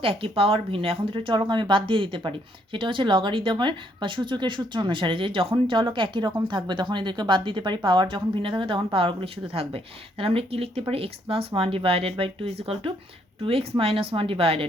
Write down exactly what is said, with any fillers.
একই পাওয়ার ভিন্ন। এখন দুটো চলক আমি বাদ দিয়ে দিতে পারি, সেটা হচ্ছে লগারিদমের বা সূচকের সূত্র অনুসারে যে যখন চলক একই রকম থাকবে তখন এদেরকে বাদ দিতে পারি, পাওয়ার যখন ভিন্ন থাকবে তখন পাওয়ারগুলি শুধু থাকবে। তাহলে আমরা কী লিখতে পারি, x plus one divided by two is equal to two x minus one divided